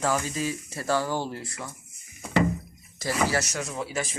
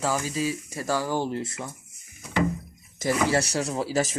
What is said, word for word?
Tedavide tedavi oluyorsa. Te ilaçları ilaç